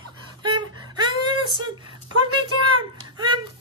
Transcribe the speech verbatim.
I'm, I'm innocent. Put me down. I'm